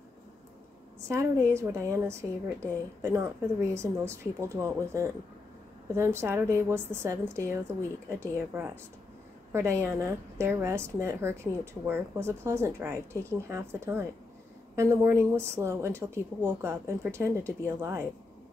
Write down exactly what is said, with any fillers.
Saturdays were Diana's favorite day, but not for the reason most people dwelt within. For them, Saturday was the seventh day of the week, a day of rest. For Diana, their rest meant her commute to work was a pleasant drive, taking half the time, and the morning was slow until people woke up and pretended to be alive.